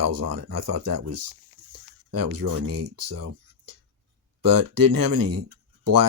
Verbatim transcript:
on it. And I thought that was that was really neat. So, but didn't have any black